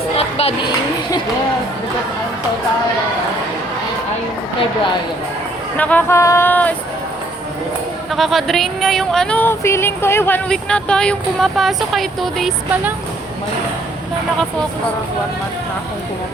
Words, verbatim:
Not bagging. Yes, because I'm so tired. I'm February. Nakaka... Nakaka-drain nga yung ano, feeling ko eh, one week na tayong pumapasok, kahit two days pa lang. Na nakafocus. Parang one month na akong pumapasok.